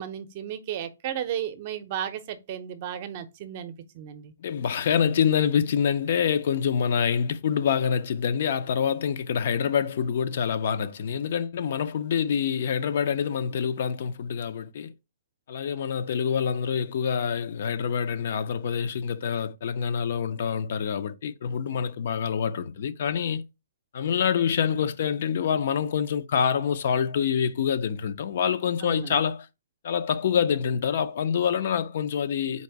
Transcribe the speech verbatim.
సంబంధించి మీకు ఎక్కడది మీకు బాగా సెట్ అయింది? బాగా నచ్చింది అనిపించిందండి? అంటే బాగా నచ్చిందనిపించిందంటే, కొంచెం మన ఇంటి ఫుడ్ బాగా నచ్చిద్దండి. ఆ తర్వాత ఇంక ఇక్కడ హైదరాబాద్ ఫుడ్ గూడా చాలా బా నచ్చింది. ఎందుకంటే మన ఫుడ్ ఇది హైదరాబాద్ అనేది మన తెలుగు ప్రాంతం ఫుడ్ గాబట్టి, అలాగే మన తెలుగు వాళ్ళందరూ ఎక్కువగా హైదరాబాద్ అండ్ ఆంధ్రప్రదేశ్ ఇంకా తె తెలంగాణలో ఉంటా ఉంటారు గాబట్టి, ఇక్కడ ఫుడ్ మనకి బాగా అలవాటుంటది. కానీ తమిళనాడు విషయానికొస్తే ఏంటంటే, వాళ్ళు మనం కొంచెం కారము, సాల్టు ఇవి ఎక్కువగా తింటుంటాం. వాళ్ళు కొంచెం అయి అవునండి. చాలా చాలా తక్కువగా తింటుంటారు. అప్ అందువలన నాకు కొంచెం అది